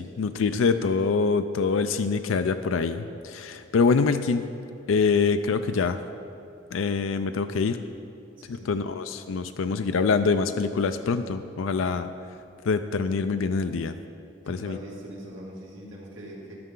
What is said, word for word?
nutrirse de todo, todo el cine que haya por ahí. Pero bueno, Melkin, eh, creo que ya eh, me tengo que ir, ¿cierto? Nos, nos podemos seguir hablando de más películas pronto. Ojalá te termine de ir muy bien en el día. Parece Dale, bien. listo, listo, Ronnie. Sí, sí, tenemos que, que